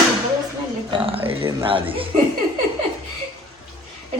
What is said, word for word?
നാദി